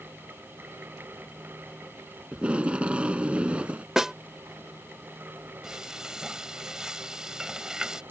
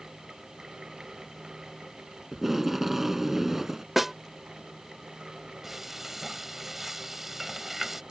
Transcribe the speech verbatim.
(no speech)